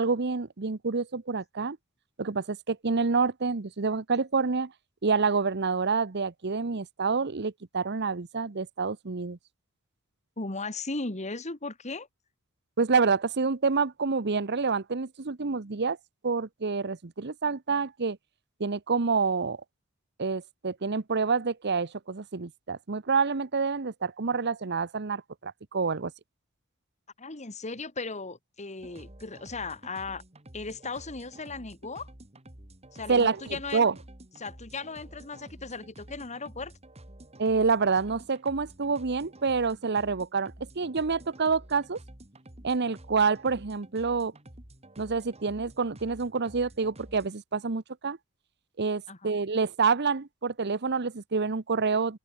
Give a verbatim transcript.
Algo bien, bien curioso por acá, lo que pasa es que aquí en el norte, yo soy de Baja California, y a la gobernadora de aquí de mi estado le quitaron la visa de Estados Unidos. ¿Cómo así? ¿Y eso por qué? Pues la verdad ha sido un tema como bien relevante en estos últimos días porque resulta y resalta que tiene como, este, tienen pruebas de que ha hecho cosas ilícitas. Muy probablemente deben de estar como relacionadas al narcotráfico o algo así. Ay, ¿en serio? Pero, eh, o sea, ¿a- ¿el Estados Unidos se la negó? O sea, a lo Se la mejor tú ya no, en- quitó. o sea, tú ya no entras más aquí, pero se la quitó que en un aeropuerto. Eh, la verdad no sé cómo estuvo bien, pero se la revocaron. Es que yo me ha tocado casos en el cual, por ejemplo, no sé si tienes, cono- tienes un conocido, te digo porque a veces pasa mucho acá, Ajá. este, les hablan por teléfono, les escriben un correo